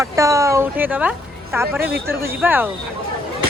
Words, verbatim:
Photo ଉଠେଇଦବା ତାପରେ ଭିତରକୁ ଯିବା ଆଉ।